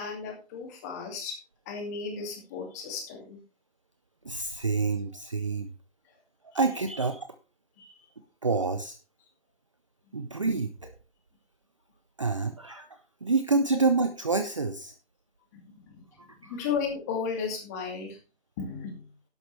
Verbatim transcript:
stand up too fast. I need a support system. Same, same. I get up, pause, breathe, and reconsider my choices. Growing old is wild.